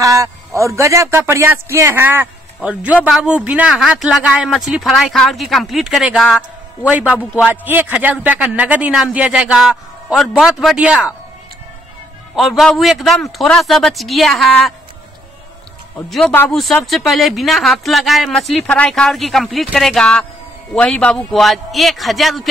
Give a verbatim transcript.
और गजब का प्रयास किए हैं। और जो बाबू बिना हाथ लगाए मछली फ्राई खाकर की कंप्लीट करेगा वही बाबू को आज एक हजार रुपया का नगद इनाम दिया जाएगा। और बहुत बढ़िया। और बाबू एकदम थोड़ा सा बच गया है। और जो बाबू सबसे पहले बिना हाथ लगाए मछली फ्राई खाकर की कंप्लीट करेगा वही बाबू को आज एक हजार रुपया